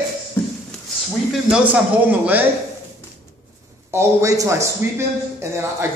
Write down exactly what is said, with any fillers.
Sweep him. Notice I'm holding the leg all the way till I sweep him, and then I, I